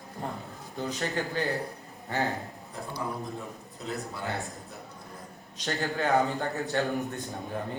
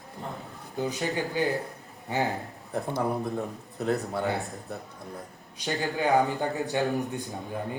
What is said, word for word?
তো সেক্ষেত্রে হ্যাঁ এখন আলহামদুলিল্লাহ চলে গেছে, মারা গেছে। সেক্ষেত্রে আমি তাকে চ্যালেঞ্জ দিয়েছিলাম যে আমি